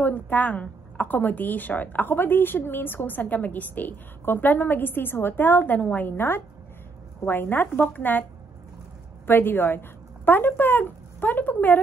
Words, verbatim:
meron kang accommodation. Accommodation means kung saan ka mag-stay. Kung plan mo mag-stay sa hotel, then why not? Why not? Book not? Pwede yun. Paano pag, paano pag meron